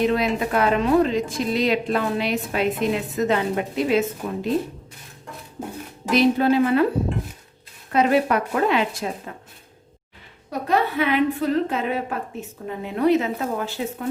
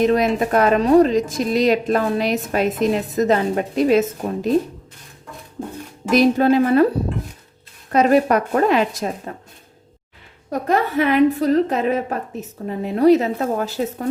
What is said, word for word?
మీరు ఎంత కారము చిల్లీ ఎట్లా ఉన్నాయి స్పైసీనెస్ దాన్ని బట్టి వేసుకోండి. దీంట్లోనే మనం కరివేపాకు కూడా యాడ్ చేద్దాం. ఒక హ్యాండ్ఫుల్ కరివేపాకు తీసుకున్నాను నేను. ఇదంతా వాష్ చేసుకొని